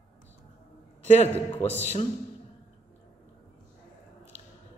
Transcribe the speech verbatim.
Third question.